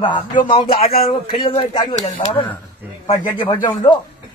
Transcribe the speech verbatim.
ॿियो माण्हू त आॾा खिल ताड़ियूं हुजनि बराबरि न पर जॾहिं भॼन हूंदो